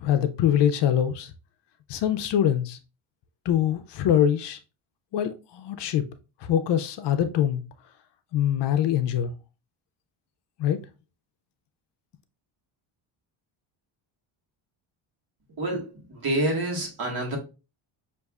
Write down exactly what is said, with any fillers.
where the privilege allows some students to flourish while hardship focus other to merely endure, right? Well, there is another